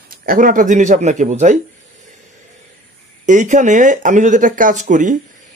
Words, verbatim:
এখন একটা জিনিস আপনাকে বোঝাই, এইখানে আমি যদি একটা কাজ করি,